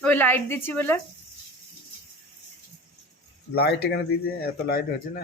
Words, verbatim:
ওই লাইট দিচ্ছি বলে লাইট এখানে দিয়েছে, এত লাইট হচ্ছে না।